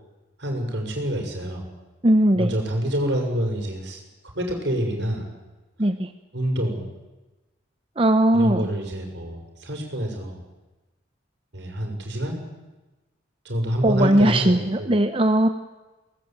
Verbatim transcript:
하는 그런 취미가 있어요. 음 네. 먼저 단기적으로 하는 거는 이제 스 컴퓨터 게임이나 네네. 운동 이런 아. 거를 이제 뭐 삼십 분에서 네 한 두 시간 정도 한 어 번 할 많이 때 하시네요. 하고 네. 아.